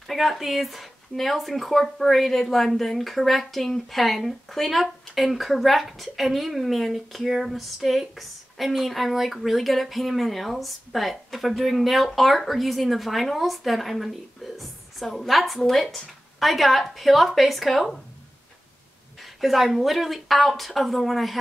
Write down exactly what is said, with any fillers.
I got these Nails Incorporated London Correcting Pen. Clean up and correct any manicure mistakes. I mean, I'm like really good at painting my nails, but if I'm doing nail art or using the vinyls, then I'm gonna need this. So that's lit. I got Peel Off Base Coat because I'm literally out of the one I have.